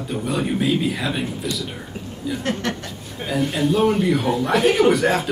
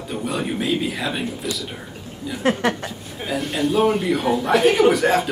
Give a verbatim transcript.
Well, you may be having a visitor. Yeah. and, and lo and behold, I think it was after